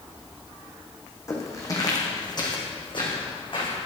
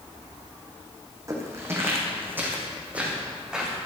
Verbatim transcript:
(no speech)